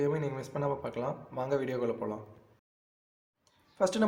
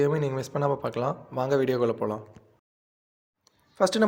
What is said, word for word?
எதுவுமே நீங்கள் மிஸ் பண்ணாமல் பார்க்கலாம். வாங்க வீடியோக்குள்ளே போகலாம். ஃபஸ்ட்டு